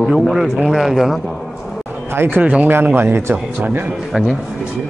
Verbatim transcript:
요거를 정리하려나? 바이크를 정리하는 거 아니겠죠? 아니요. 아니?